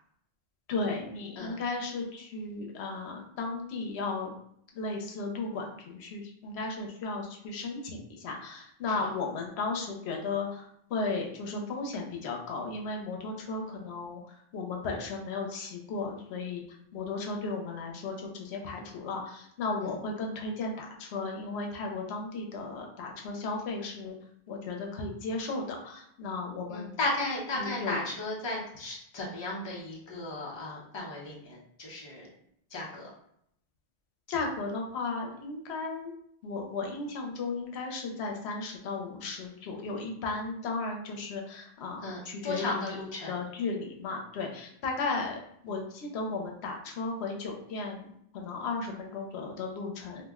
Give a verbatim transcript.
对，你应嗯，该是去呃当地要类似度管局去，应该是需要去申请一下。那好，我们当时觉得会就是风险比较高，因为摩托车可能我们本身没有骑过，所以摩托车对我们来说就直接排除了。那我嗯会更推荐打车，因为泰国当地的打车消费是我觉得可以接受的。那我嗯，们大概大概打有有车在是怎么样的一个呃范围里面，就是价格？价格的话，应该我我印象中应该是在三十到五十左右。一般当然就是呃嗯，取多长的决于你路程？的距离嘛。对，大概我记得我们打车回酒店可能二十分钟左右的路程，